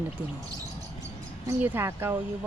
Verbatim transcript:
มันอยู่ทาเก่าอยู่